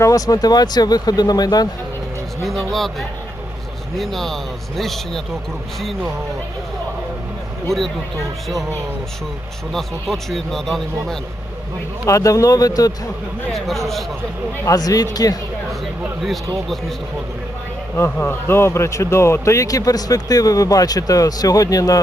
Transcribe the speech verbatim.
А у вас мотивація виходу на Майдан? Зміна влади, зміна, знищення того корупційного уряду, того всього, що, що нас оточує на даний момент. А давно ви тут? З першого числа. А звідки? З Львівська область, місто Ходор. Ага, добре, чудово. То які перспективи ви бачите сьогодні на